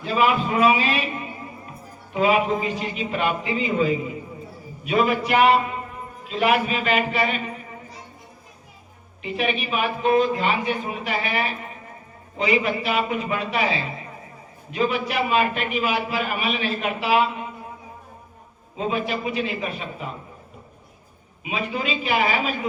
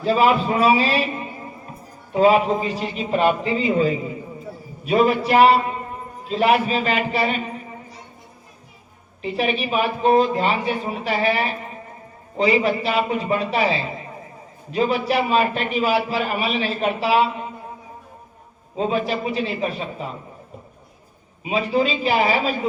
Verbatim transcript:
जब आप सुनोगे तो आपको किस चीज की प्राप्ति भी होगी। जो बच्चा क्लास में बैठकर टीचर की बात को ध्यान से सुनता है वही बच्चा कुछ बनता है। जो बच्चा मास्टर की बात पर अमल नहीं करता वो बच्चा कुछ नहीं कर सकता। मजदूरी क्या है? मजदूरी